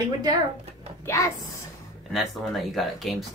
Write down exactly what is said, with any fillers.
With Daryl. Yes. And that's the one that you got at GameStop.